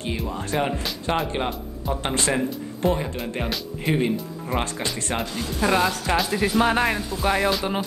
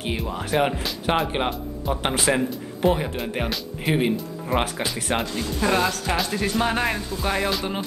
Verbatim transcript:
kivaa. Se on, sä oot kyllä ottanut sen pohjatyönteon hyvin raskasti. Sä oot niinku... Raskaasti. Siis mä oon aina kukaan joutunut